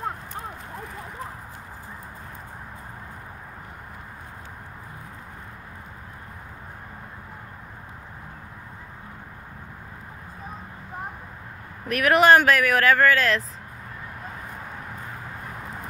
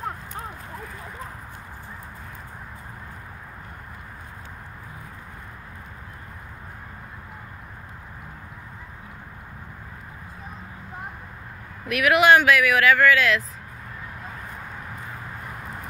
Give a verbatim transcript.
Leave it alone, baby, whatever it is.